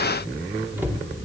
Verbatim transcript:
(no speech)